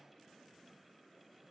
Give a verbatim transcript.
(no speech)